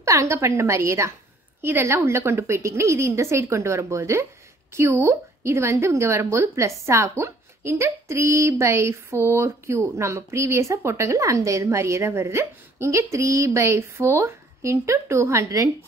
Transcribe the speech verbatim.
இப்போ அங்கே பண்ண மாதிரியே தான் இதெல்லாம் உள்ளே கொண்டு போயிட்டிங்கன்னா இது இந்த சைடு கொண்டு வரும்போது க்யூ இது வந்து இங்கே வரும்போது ப்ளஸ் ஆகும். இந்த த்ரீ பை ஃபோர் க்யூ நம்ம ப்ரீவியஸாக போட்டாங்கல்ல அந்த இது மாதிரியே தான் வருது. இங்கே three by four into two hundred